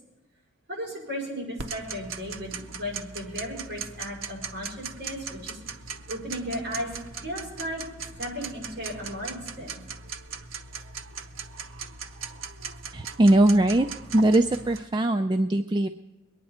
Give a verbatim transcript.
How does a person even start their day with when the very first act of consciousness, which is opening their eyes, feels like stepping into a mindset? I know, right? That is a profound and deeply